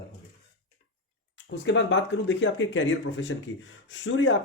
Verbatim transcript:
उसके बाद बात करूं देखिए आपके कैरियर प्रोफेशन की। सूर्य